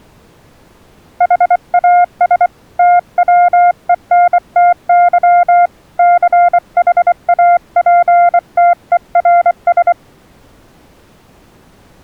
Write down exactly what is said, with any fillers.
(no speech)